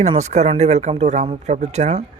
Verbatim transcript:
నమస్కారం అండి, welcome to Ramu property channel.